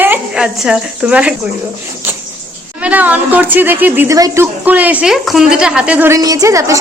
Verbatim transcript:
আচ্ছা তুমি আর করিও। ক্যামেরা অন করছি, দেখি দিদিভাই টুক করে এসে খুন্দিটা হাতে ধরে নিয়েছে যাতে